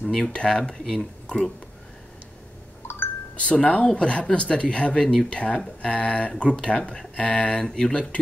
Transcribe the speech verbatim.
new tab in group. So now what happens that you have a new tab, uh, group tab, and you'd like to